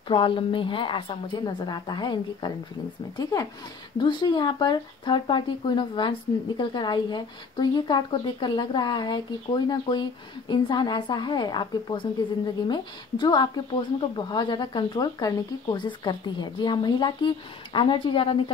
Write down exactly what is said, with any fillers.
Problem में है, ऐसा मुझे नजर आता है इनकी करंट फीलिंग्स में। ठीक है, दूसरी यहाँ पर third party queen of wands निकल कर आई है, तो ये कार्ड को देखकर लग रहा है कि कोई ना कोई इंसान ऐसा है आपके पर्सन की जिंदगी में जो आपके पर्सन को बहुत ज्यादा कंट्रोल करने की कोशिश करती है। जी हाँ, महिला की एनर्जी ज्यादा निकल